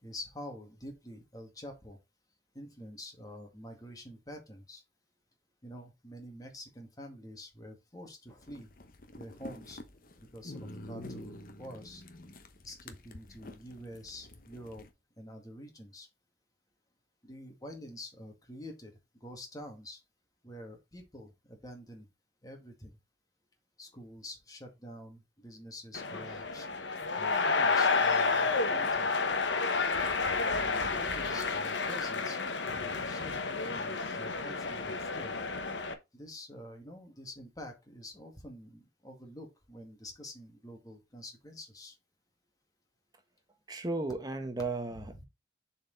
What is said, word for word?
is how deeply El Chapo influenced uh, migration patterns. You know, many Mexican families were forced to flee their homes because of cartel wars, escaping to U S, Europe, and other regions. The violence uh, created ghost towns where people abandoned everything. Schools shut down, businesses collapsed, and families were evacuated. Yet Chapo's uh, presence never shifted from their cultural fear. This, uh, you know, this impact is often overlooked when discussing global consequences. True, and uh,